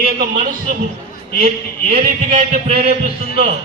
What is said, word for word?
ఈ యొక్క మనస్సు ఏ ఏ రీతిగా అయితే ప్రేరేపిస్తుందో